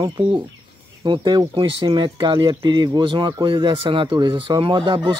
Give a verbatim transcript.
Não, por não ter o conhecimento que ali é perigoso, uma coisa dessa natureza. Só é modo da busca.